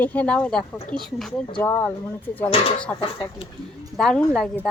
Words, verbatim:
দেখে নাও, দেখো কি সুন্দর জল, মনে হচ্ছে জলের সাঁতার কাটি, দারুণ লাগে।